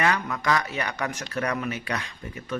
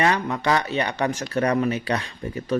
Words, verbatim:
maka ia akan segera menikah begitu.